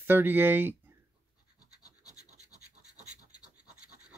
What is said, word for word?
thirty-eight,